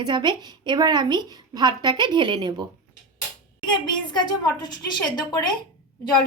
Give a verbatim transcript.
যাবে। এবার আমি ভাতটাকে ঢেলে নেব। বিনস গাজর মটরশুঁটি সেদ্ধ করে জল